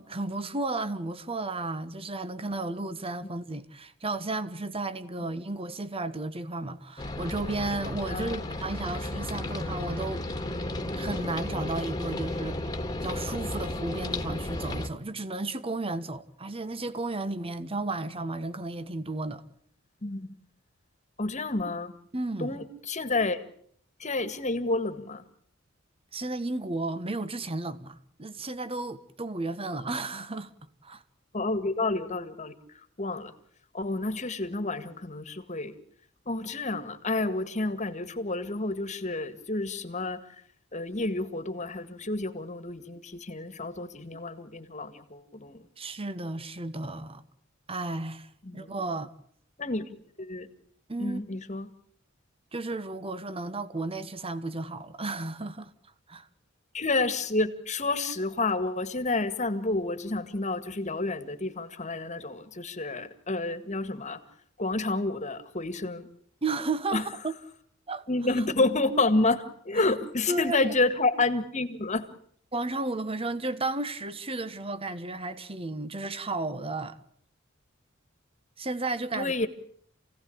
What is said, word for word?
很不错啦，很不错啦，就是还能看到有路自然风景。然后我现在不是在那个英国谢菲尔德这块儿嘛，我周边我就是平常想要出去散步的话，我都很难找到一个就是比较舒服的湖边地方去走一走，就只能去公园走。而且那些公园里面，你知道晚上嘛，人可能也挺多的。嗯，哦，这样吗？嗯，冬现在现在现在英国冷吗？现在英国没有之前冷了，那现在都都五月份了。哦哦，有道理，有道理，有道理，忘了。哦，那确实，那晚上可能是会。哦，这样啊。哎，我天，我感觉出国了之后，就是就是什么，呃，业余活动啊，还有这种休闲活动，都已经提前少走几十年弯路，变成老年活动了。是的，是的，哎，如果那你平时，嗯，嗯，你说。就是如果说能到国内去散步就好了。确实，说实话，我现在散步，我只想听到就是遥远的地方传来的那种，就是呃，叫什么广场舞的回声。你能懂我吗？我现在觉得太安静了。广场舞的回声，就是当时去的时候感觉还挺就是吵的，现在就感觉对，